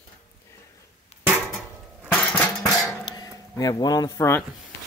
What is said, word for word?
We have one on the front.